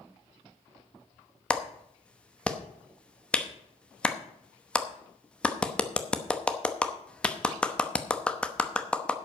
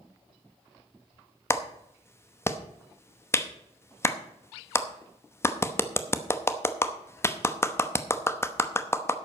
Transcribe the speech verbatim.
(no speech)